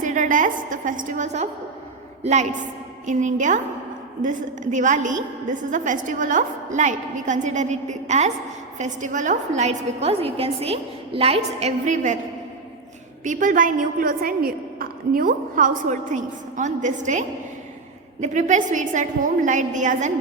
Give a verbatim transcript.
considered as the festivals of lights. In India, this Diwali, this is a festival of light. We consider it as festival of lights because you can see lights everywhere. People buy new clothes and new, uh, new household things on this day. They prepare sweets at home, light diyas and